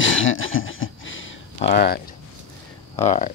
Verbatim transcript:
Alright. Alright.